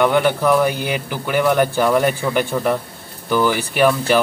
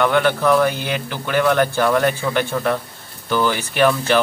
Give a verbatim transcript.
चावल रखा हुआ है, ये टुकड़े वाला चावल है छोटा छोटा, तो इसके हम चावल